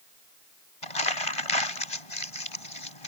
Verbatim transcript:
(no speech)